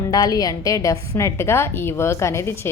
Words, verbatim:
ఉండాలి అంటే డెఫినెట్గా ఈ వర్క్ అనేది చే